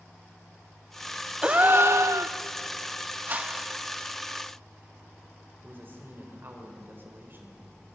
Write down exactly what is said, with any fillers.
Who's a senior counter investigation?